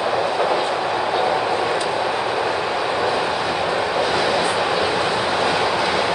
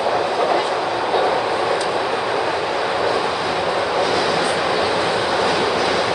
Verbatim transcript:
(no speech)